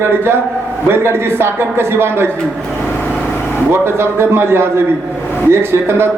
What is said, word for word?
बैलगाडीच्या बैलगाडीची साखर कशी बांधायची, बोट चालतात माझी आजवी एक सेकंदात